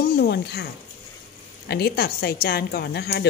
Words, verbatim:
นุ่มนวลค่ะอันนี้ตักใส่จานก่อนนะคะเดี๋ยว